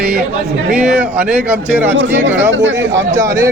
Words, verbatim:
मी अनेक आमचे राजकीय घडामोडी आमच्या अनेक